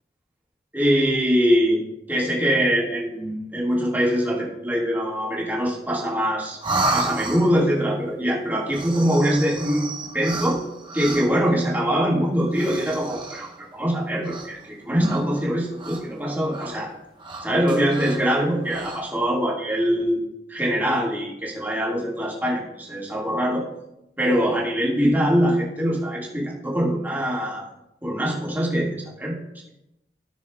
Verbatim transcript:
Y que sé que en, en muchos países lati- latinoamericanos pasa más, más a menudo, etcétera. Pero, ya, pero aquí fue como un, este, un evento que, que, bueno, que se acababa el mundo, tío. Y era como, pero, pero vamos a ver, pero que, que, que hemos estado doce horas seguidos, que no ha pasado, o sea, ¿sabes? Obviamente es grave porque ha pasado algo a nivel general y que se vaya a luz en toda España, pues es algo raro, pero a nivel vital la gente lo estaba explicando por una, por unas cosas que dices, a ver, sí,